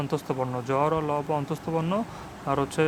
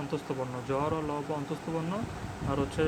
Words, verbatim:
অন্তস্থ বর্ণ, জ র ল প অন্তস্থ বর্ণ, আর হচ্ছে